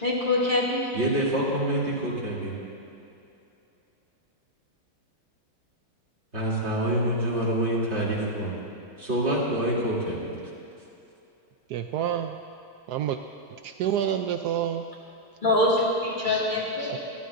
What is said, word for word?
Ecco Kevin. یه دفاع کن مهدی کوکبی از هوای اونجا برای با این تعریف کن. صحبت با های کوکبی. دفاع هم با کی اومدم دفاع؟ با اصول بیچاره